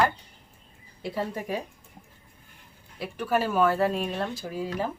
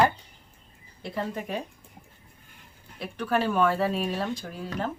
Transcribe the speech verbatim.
এখান থেকে একটুখানি ময়দা নিয়ে নিলাম, ছড়িয়ে নিলাম।